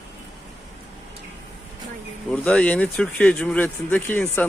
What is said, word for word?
Burada yeni Türkiye Cumhuriyeti'ndeki insan